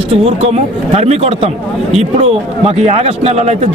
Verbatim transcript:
ఊరుకోము, తరిమి కొడతాం. ఇప్పుడు మాకు ఈ ఆగస్టు నెలలో అయితే